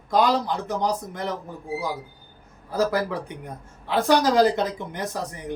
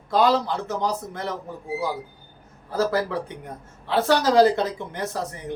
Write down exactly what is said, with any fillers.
காலம் அடுத்த மாதத்துக்கு மேலே உங்களுக்கு உருவாகுது, அதை பயன்படுத்திங்க. அரசாங்க வேலை கிடைக்கும் மேஷராசினியர்கள்